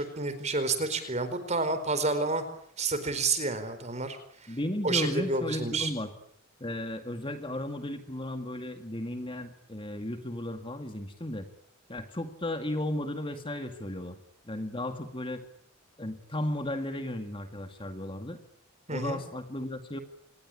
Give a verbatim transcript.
dört bin yetmiş arasında çıkıyor. Yani bu tamamen pazarlama stratejisi yani adamlar. Benim o şekilde bir yol izlemiş. Var. Ee, özellikle ara modeli kullanan böyle deneyimleyen e, YouTuber'ları falan izlemiştim de yani çok da iyi olmadığını vesaire söylüyorlar. Yani daha çok böyle yani tam modellere yönelin arkadaşlar diyorlardı. O da aslında aklıma biraz şey